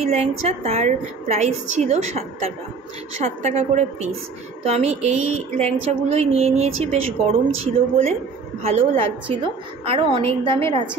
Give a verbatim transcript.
ল্যাংচা তার প্রাইস ছিল সাত টাকা সাত টাকা করে পিস। তো আমি এই ল্যাংচাগুলোই নিয়ে নিয়েছি, বেশ গরম ছিল বলে ভালোও লাগছিল। আরও অনেক দামের আছে,